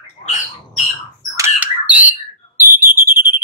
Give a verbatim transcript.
(no speech)